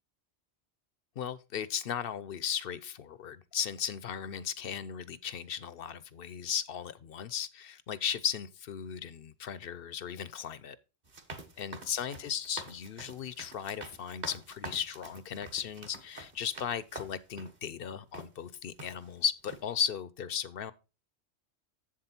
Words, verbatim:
Well, it's not always straightforward, since environments can really change in a lot of ways all at once, like shifts in food and predators or even climate. And scientists usually try to find some pretty strong connections just by collecting data on both the animals but also their surroundings.